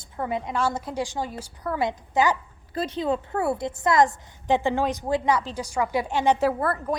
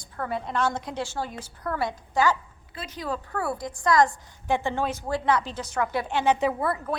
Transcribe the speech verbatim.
permit, and on the conditional use permit that Goodhue approved, it says that the noise would not be disruptive and that there weren't going